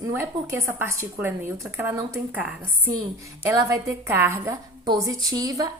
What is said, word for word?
não é porque essa partícula é neutra que ela não tem carga. Sim, ela vai ter carga positiva